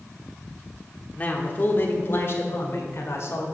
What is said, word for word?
Now the full meaning flashed upon me, and I saw